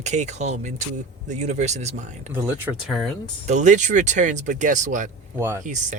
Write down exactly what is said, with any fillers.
cake home into the universe in his mind. The Lich returns? The Lich returns, but guess what? What? He's sad.